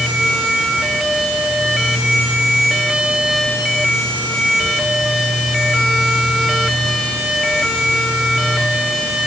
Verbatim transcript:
(no speech)